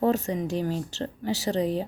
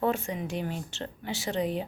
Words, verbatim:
Four centimetre measure ചെയ്യുക.